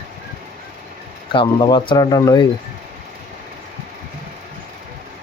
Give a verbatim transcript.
కంద పచ్చడి అంటండి.